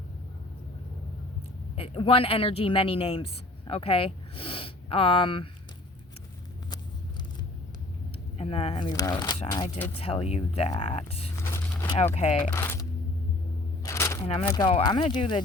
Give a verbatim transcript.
one energy, many names, okay? Um, and then we wrote, I did tell you that. Okay. And I'm going to go, I'm going to do the